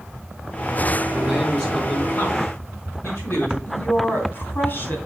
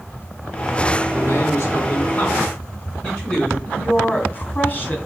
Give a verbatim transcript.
My name is Colleen Cowan. Each week, your precious